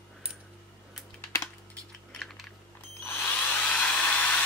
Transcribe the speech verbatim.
(no speech)